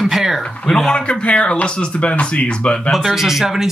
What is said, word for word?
compare. We don't yeah. want to compare Alyssa's to Ben C's, but Ben But there's C, a seventy